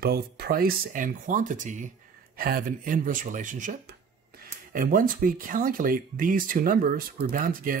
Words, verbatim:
both price and quantity have an inverse relationship. And once we calculate these two numbers, we're bound to get